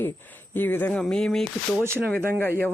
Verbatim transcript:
ఈ విధంగా మీ మీకు తోచిన విధంగా